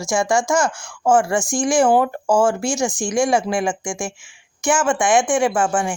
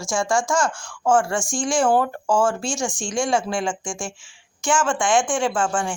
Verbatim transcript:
जाता था और रसीले होंठ और भी रसीले लगने लगते थे। क्या बताया तेरे बाबा ने?